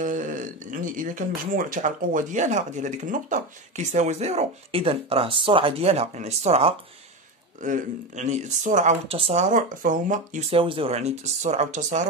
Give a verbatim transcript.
يعني اذا كان المجموع تاع القوه ديالها ديال هذيك النقطه كيساوي زيرو، اذا راه السرعه ديالها يعني السرعه يعني السرعه والتسارع فهما يساوي زيرو، يعني السرعه والتسارع